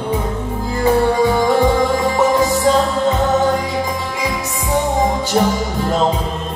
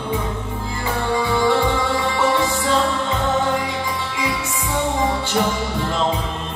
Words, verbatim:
nhớ bóng dáng ai in sâu trong lòng.